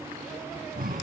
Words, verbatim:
(no speech)